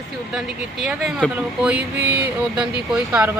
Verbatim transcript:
ਅਸੀਂ ਉਦਾਂ ਦੀ ਕੀਤੀ ਹੈ ਤੇ ਮਤਲਬ ਕੋਈ ਵੀ ਉਦਾਂ ਦੀ ਕੋਈ ਕਾਰਵਾਈ